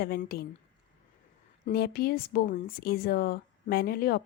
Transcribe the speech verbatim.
seventeen. Napier's bones is a manually operated